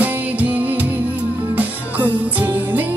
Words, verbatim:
คนที่ไม่